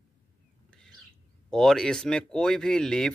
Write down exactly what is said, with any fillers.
और इसमें कोई भी लीफ